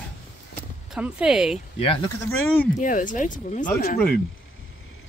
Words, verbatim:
Comfy. Yeah, look at the room. Yeah, there's loads of room, isn't there? Loads of room.